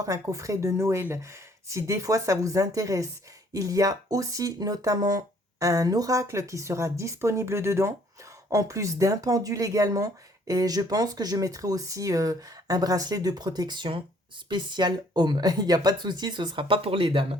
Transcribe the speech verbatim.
un coffret de Noël. Si des fois ça vous intéresse, il y a aussi notamment un oracle qui sera disponible dedans, en plus d'un pendule également. Et je pense que je mettrai aussi euh, un bracelet de protection spécial homme. Il n'y a pas de souci, ce ne sera pas pour les dames.